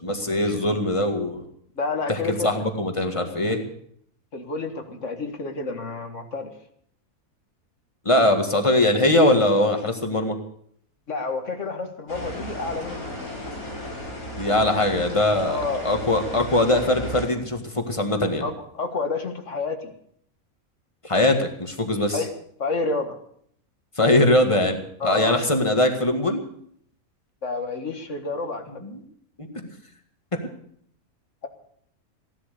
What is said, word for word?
بس ايه الظلم ده، لا لا كده وتحكي كده. لصاحبك وما مش عارف ايه. في الفولي انت كنت قتيل كده كده، انا معترف. لا بس اعتقد يعني هي ولا حراسة المرمى. لا هو كده كده حراسة المرمى دي اعلى منها. دي اعلى حاجة ده. اه. اقوى اقوى اداء فرد فردي انت شفته في فوكس عامة يعني. اقوى اقوى اداء شفته في حياتي. في حياتك مش فوكس في بس. اي في اي رياضة. في اي رياضة يعني، اه يعني اه. احسن من ادائك في لونج بول. ده ما يجيش جربع كده.